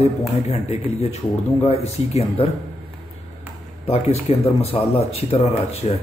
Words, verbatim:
पौने घंटे के लिए छोड़ दूंगा इसी के अंदर, ताकि इसके अंदर मसाला अच्छी तरह रच जाए।